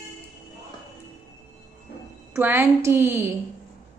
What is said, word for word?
twenty